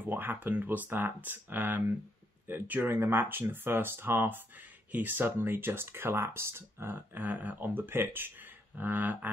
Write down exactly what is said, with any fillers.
what happened was that um, during the match in the first half, he suddenly just collapsed uh, uh, on the pitch. Uh,